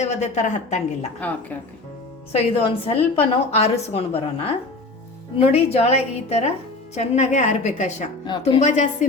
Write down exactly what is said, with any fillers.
ಒದ್ದೆ ತರ ಹತ್ತಂಗಿಲ್ಲ. Okay okay. So ಇದು ಒಂದು ಸ್ವಲ್ಪ ನಾವು ಆರಿಸ್ಕೊಂಡು ಬರೋಣ. ನೋಡಿ ಜೋಳ ಈ ತರ ಚೆನ್ನಾಗಿ ಆರ್ಬೇಕಶ, ತುಂಬಾ ಜಾಸ್ತಿ